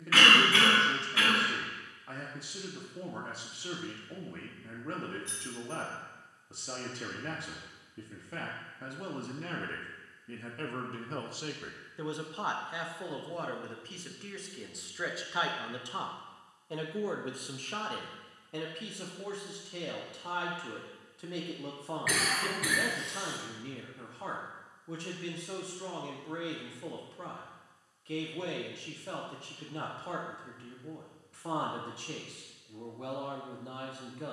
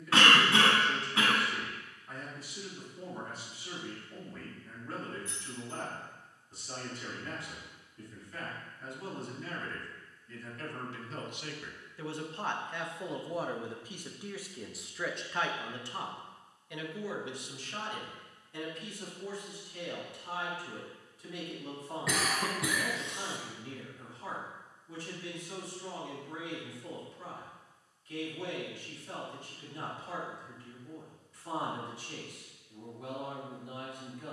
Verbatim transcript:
I have considered the former as subservient only and relative to the latter, a salutary maxim, if in fact, as well as in narrative, it had ever been held sacred. There was a pot half full of water with a piece of deerskin stretched tight on the top, and a gourd with some shot in it, and a piece of horse's tail tied to it to make it look fine. As the time drew near, her heart, which had been so strong and brave and full of pride, gave way, and she felt that she could not part with her dear boy. Fond of the chase, they were well armed with knives and guns.